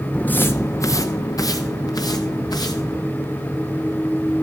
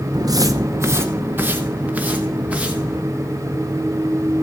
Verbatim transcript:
(no speech)